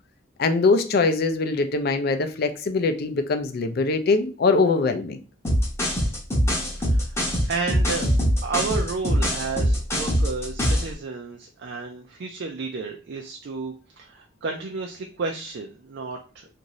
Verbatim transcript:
And those choices will determine whether flexibility becomes liberating or overwhelming. And our role as workers, citizens, and future leader is to continuously question, not